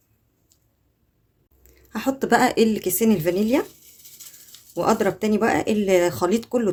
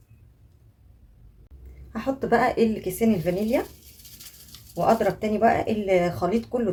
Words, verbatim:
هحط بقى الكيسين الفانيليا واضرب تاني بقى الخليط كله